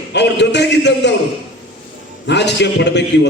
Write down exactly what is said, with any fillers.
ಅವ್ರ ಜೊತೆಗಿದ್ದಂಥವ್ರು ನಾಚಿಕೆ ಪಡಬೇಕು.